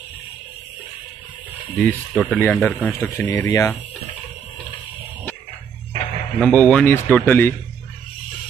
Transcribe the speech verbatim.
This totally under construction area. Number one is totally